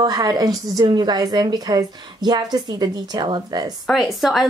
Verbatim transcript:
Go ahead and zoom you guys in because you have to see the detail of this. Alright, so I